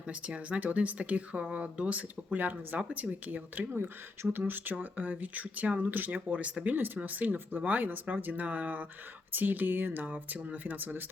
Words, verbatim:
Знаєте, один з таких досить популярних запитів, які я отримую. Чому? Тому що відчуття внутрішньої опори і стабільності, воно сильно впливає насправді на цілі, на в цілому на фінансове достаток.